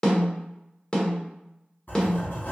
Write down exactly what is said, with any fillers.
(no speech)